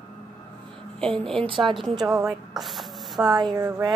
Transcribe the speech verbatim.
And inside you can draw like fire red.